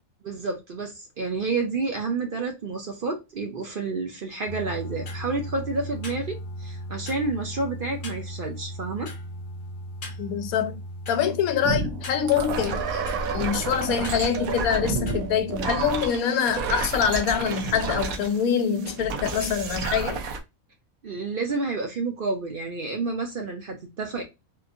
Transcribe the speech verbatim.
بالضبط، بس يعني هي دي أهم تلات مواصفات يبقوا في ال في الحاجة اللي عايزاها، حاولي تحطّي ده في دماغِك عشان المشروع بتاعِك ما يفشلش، فاهمة؟ بالضبط. طَب أنتِ من رأيِك هل ممكن مشروع زي حالاتي كده لسه في بدايته، هل ممكن إن أنا أحصل على دعم من حد أو تمويل من شركة مثلًا أو حاجة؟ لازم هيبقى في مقابل، يعني يا إمّا مثلًا هتتفقي